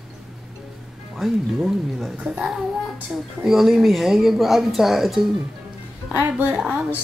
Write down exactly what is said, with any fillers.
Why you doing me like that? Cause I don't want to. Please. You gonna leave me hanging, bro? I be tired too. Alright, but I was